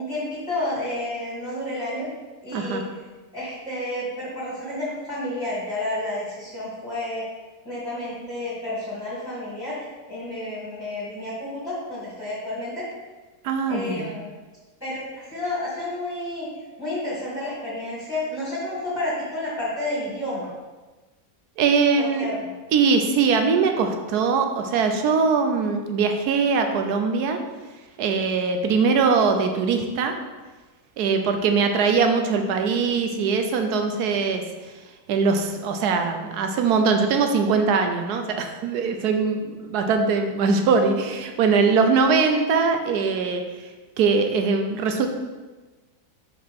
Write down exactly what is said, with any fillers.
un tiempito, eh, no duré el año y, Ajá. este, pero por razones de familiares, ya la la decisión fue netamente personal, familiar, eh, me me vine a Cúcuta, donde estoy actualmente, Ah, bien. em, pero ha sido ha sido muy muy interesante la experiencia. No sé cómo fue para ti con la parte del idioma, Em, porque y sí, a mí me costó, o sea, yo mm, viajé a Colombia, eh, primero de turista, eh, porque me atraía mucho el país y eso, entonces, en los, o sea, hace un montón, yo tengo cincuenta años, ¿no? O sea, soy bastante mayor. Y, bueno, en los noventa, eh, que eh, resu-